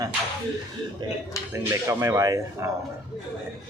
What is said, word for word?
ดึงเหล็กก็ไม่ไหว